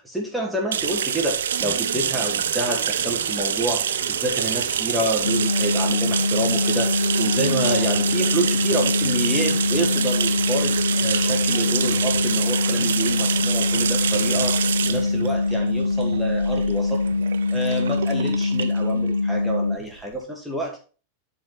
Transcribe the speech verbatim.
بس أنتِ فعلًا زي ما أنتِ قُلتِ كده، لو جدتها أو جدها اتدخلوا في الموضوع، بالذات إن ناس كبيرة جوزِك هيبقى عامل لنا احترام وكده، وزي ما يعني في حلول كتيرة ممكن ي يقدر يفارض آآ شكل دور الأب إن هو الكلام اللي بيقوله مسموع وكل ده بطريقة في نفس الوقت يعني يوصل لأرض وسط، آآ ما تقللش من أوامره في حاجة والّا أي حاجة، وفي نفس الوقت